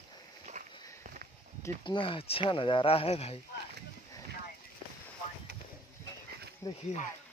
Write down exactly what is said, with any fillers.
कितना अच्छा नज़ारा है भाई, देखिए।